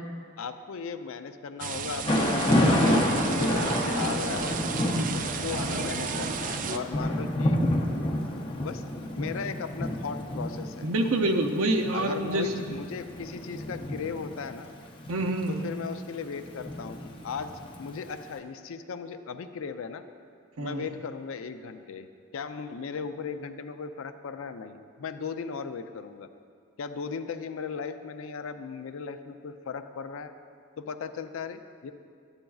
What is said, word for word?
आपको ये मैनेज करना होगा आपको और मानो कि बस मेरा एक अपना थॉट प्रोसेस है। बिल्कुल, बिल्कुल वही। और अगर जैसे कोई मुझे किसी चीज़ का क्रेव होता है ना, हुँ, हुँ, तो फिर हुँ। मैं उसके लिए वेट करता हूँ। आज मुझे अच्छा इस चीज़ का मुझे अभी क्रेव है ना, मैं वेट हुँ। करूंगा एक घंटे। क्या मु- मेरे ऊपर एक घंटे में कोई फर्क पड़ रहा है? नहीं। मैं दो दिन और वेट करूंगा। क्या दो दिन तक ये मेरे लाइफ में नहीं आ रहा, मेरे लाइफ में कोई फर्क पड़ रहा है? तो पता चलता है अरे ये